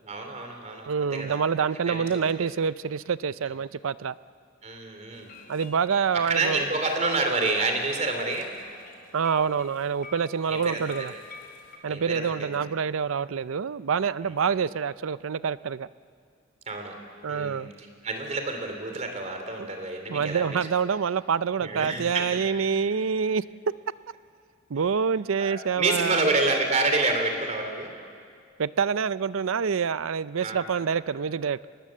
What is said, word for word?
అవును. అవును. అవును. అంతే హ్మ్. ద గదా! మళ్ళా దానికన్నా ముందు ఎంటర్‌టైన్‌మెంట్ కోసం. నైన్‌టీస్ వెబ్ సీరీస్‌లో చేశాడు మంచి పాత్ర. హ్మ్. హ్మ్. అది బాగా అక్కడ ఆయనకు ఇంకొకతనున్నాడు మరి. ఆయన్ని జూసారా మరి? ఆ! అవునవును. ఆయన 'ఉప్పెన' సినిమాలో ఏం గూడా పేరు ఉంటాడు అతని గదా! పేరు? ఆయన ఏం పేరు పేరు ఏదో అతని ఉంటది. పేరు? నాకు గూడా ఐడియా రావట్లేదు. బానే అంటే బాగా చేసాడు యాక్చువల్‌గా ఫ్రెండ్ క్యారెక్టర్‌గా. అవును. హ్మ్. ఆ! మధ్య మధ్యలో కొన్ని కొన్ని బూతులు అట్లా వాడుతా ఉంటారు. అయన్నీ మీకెలా మధ్యలో పాడుతా అనిపించినాయి? ఉంటాం. మళ్ళా పాటలు గూడా కాత్యాయిని మీ భోంచేశావా సినిమాలో గూడా ఇలాంటి పారడీలేమన్నా పెట్టుకున్నావా నువ్వు? పెట్టాలనే అనుకుంటున్నా. అది ఆహ్, బేస్డ్ అపాన్ ఆ! Director music director.